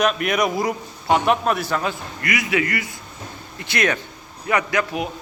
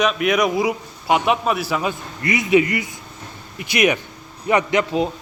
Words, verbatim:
Bir yere vurup patlatmadıysanız yüzde yüz iki yer. Ya depo